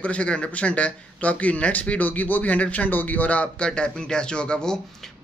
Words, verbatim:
accuracy अगर hundred percent है तो आपकी नेट स्पीड होगी वो भी हंड्रेड परसेंट होगी और आपका टाइपिंग टेस्ट जो होगा वो